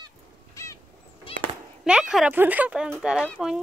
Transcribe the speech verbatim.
मैं harap pun apa antara punya.